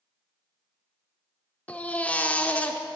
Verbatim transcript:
(no speech)